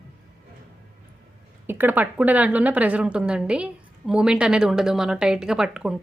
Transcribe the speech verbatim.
ఇక్కడ పట్టుకునే దాంట్లోనే ప్రెషర్ ఉంటుందండి, మూమెంట్ అనేది ఉండదు మనం టైట్గా పట్టుకుంటే.